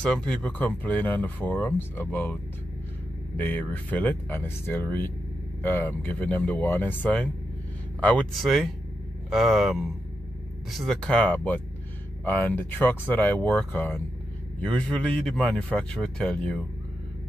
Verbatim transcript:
Some people complain on the forums about they refill it and it's still re, um, giving them the warning sign. I would say um, this is a car, but on the trucks that I work on, usually the manufacturer tell you